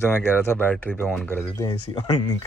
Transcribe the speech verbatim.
तो मैं कह रहा था बैटरी पे ऑन कर देते हैं, एसी ऑन नहीं